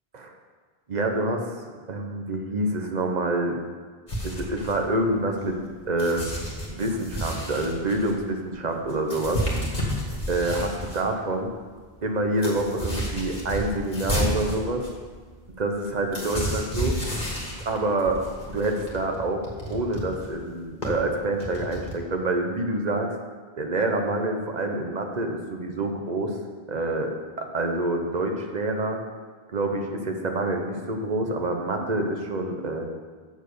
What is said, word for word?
Ja, du hast, ähm, wie hieß es noch mal? Es es war irgendwas mit, äh, Wissenschaft, also Bildungswissenschaft oder so was. Äh, hast du davon immer jede Woche irgendwie ein Seminar oder so was? Das ist halt in Deutschland so. Aber du hättest da auch ohne das in, äh, als Quereinsteiger einsteigen können, weil wie du sagst, der Lehrermangel, vor allem in Mathe, ist sowieso groß. Äh, also Deutschlehrer, glaube ich, ist jetzt der Mangel nicht so groß, aber Mathe ist schon äh,